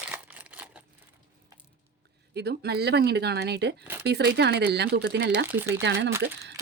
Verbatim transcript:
ഇതും നല്ല ഭംഗിയുണ്ട് കാണാനായിട്ട്. പീസ് റേറ്റ് ആണ് ഇതെല്ലാം, തൂക്കത്തിനല്ല, പീസ് റേറ്റ് ആണ്. നമുക്ക്